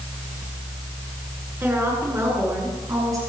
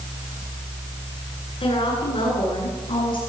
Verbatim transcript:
They are often well-born, almost